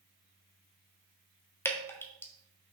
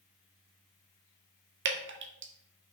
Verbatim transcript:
(no speech)